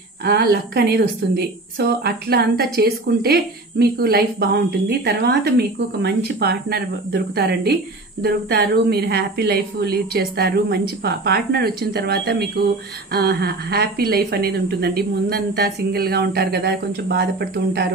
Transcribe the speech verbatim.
Luck అనేది వస్తుంది. So అట్లా అంతా చేసుకుంటే మీకు లైఫ్ బాగుంటుంది. తర్వాత మీకు ఒక మంచి పార్ట్నర్ దొరుకుతారండి, దొరుకుతారు. మీరు హ్యాపీ లైఫ్ లీడ్ చేస్తారు. మంచి పార్ట్నర్ వచ్చిన తర్వాత మీకు హ్యాపీ లైఫ్ అనేది ఉంటుందండి. ముందంతా సింగిల్ గా ఉంటారు కదా, కొంచెం బాధపడుతూ ఉంటారు.